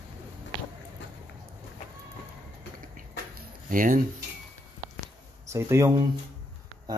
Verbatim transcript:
Ayan. So ito yung